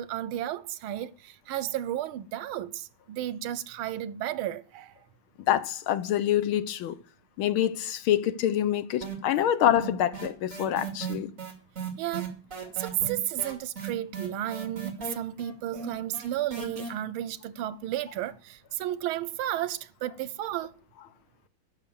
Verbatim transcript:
on the outside has their own doubts. They just hide it better. That's absolutely true. Maybe it's fake it till you make it. I never thought of it that way before, actually. Yeah, success isn't a straight line. Some people climb slowly and reach the top later. Some climb fast, but they fall.